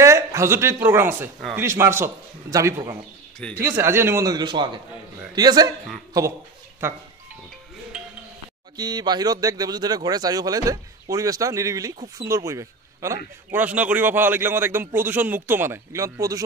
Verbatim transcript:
হাজুটিত programme আছে ত্ৰিশ মাৰ্চত যাবি প্ৰগ্ৰামত ঠিক আছে আজি নিমন্ত্ৰণ দিলো সবাকে ঠিক আছে হ'ব থাক বাকি বাহিৰত দেখ দেৱজ্যোতিৰে ঘৰে চাৰিওফালে যে পৰিবেশটা নিৰিবিলি খুব সুন্দৰ পৰিবেশ হয় না পড়াশোনা কৰিব ভাল এইগিলামত একদম প্ৰদূষণ মুক্ত মানে এইগিলামত প্ৰদূষণ